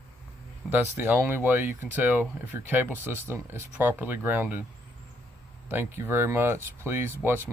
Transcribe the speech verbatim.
That's the only way you can tell if your cable system is properly grounded. Thank you very much. Please watch my